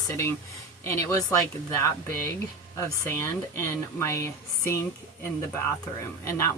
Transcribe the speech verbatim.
sitting, and it was like that big of sand in my sink in the bathroom, and that